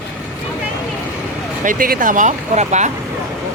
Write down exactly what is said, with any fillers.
May ticket na mo? Kura pa?